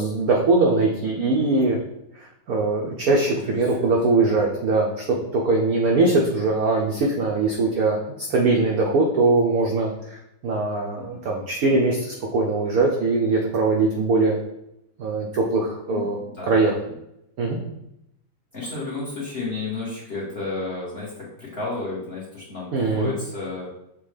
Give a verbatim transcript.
с дохода найти и, э, чаще, к примеру, куда-то уезжать, да. Чтоб тока не на месяц уже, а действительно, если у тя стабильный доход, то можно на там четыре месяца спокойно уезжать и где-то проводить в более, э, тёплых, э, Да, краях. да. Мгм. Конечно, в любом случае меня немножечко это, знаете, так прикалывает, знаете, то, что нам М. приходится